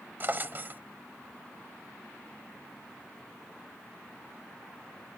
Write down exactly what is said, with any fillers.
(no speech)